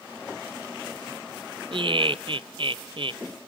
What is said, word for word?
(no speech)